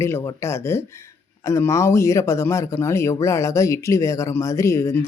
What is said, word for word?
இதில் ஒட்டாது. அந்த மாவும் ஈரப்பதமாக இருக்கனால எவ்வளோ அழகாக இட்லி வேகிற மாதிரி வந்து